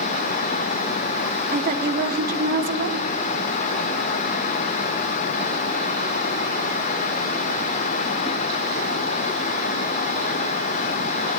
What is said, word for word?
I thought you were a hundred miles away.